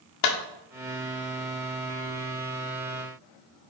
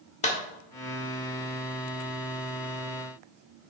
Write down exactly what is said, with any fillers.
(no speech)